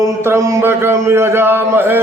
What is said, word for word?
ओम त्र्यंबकं यजामहे